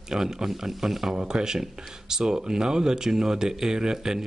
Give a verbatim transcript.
on, on, on, on our question. So now that you know the area and